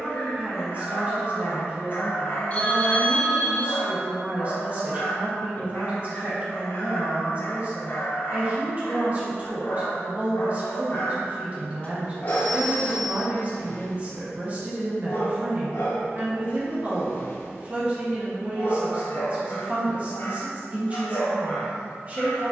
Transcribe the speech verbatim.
Hi, starting today for example, although I knew that the history of the wireless telescope had not been without its effect on my minds also. A huge glass retort with the bulb was full at two feet in diameter, opened right next to the lens that rested in the metal frame, and within the bulb, floating in an oily substance, was a fungus some six inches high, shaped like